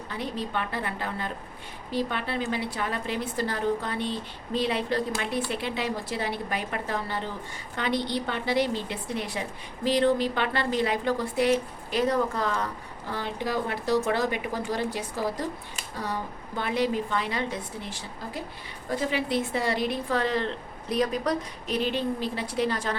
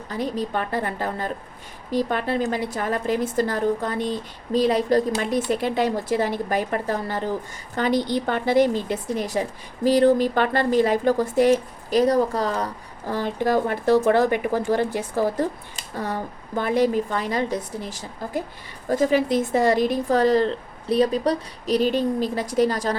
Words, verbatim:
అని మీ పార్ట్నర్ అంటా ఉన్నారు. మీ పార్ట్నర్ మిమ్మల్ని చాలా ప్రేమిస్తున్నారు, కానీ మీ లైఫ్లోకి మళ్ళీ సెకండ్ టైం వచ్చేదానికి భయపడతా ఉన్నారు. కానీ ఈ పార్ట్నరే మీ డెస్టినేషన్. మీరు మీ పార్ట్నర్ మీ లైఫ్లోకి వస్తే ఏదో ఒక ఇట్టుగా వాటితో గొడవ పెట్టుకొని దూరం చేసుకోవద్దు. వాళ్ళే మీ final destination. Okay okay friends, this the reading for Leo people. ఈ రీడింగ్ మీకు నచ్చితే నా ఛానల్